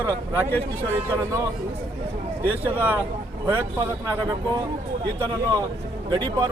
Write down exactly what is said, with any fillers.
ರಾಕೇಶ್ ಕಿಶೋರ್ ಈತನನ್ನು ದೇಶದ ಭಯೋತ್ಪಾದಕನಾಗಬೇಕು, ಈತನನ್ನು ಗಡೀಪಾರು